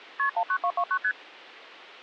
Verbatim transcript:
(no speech)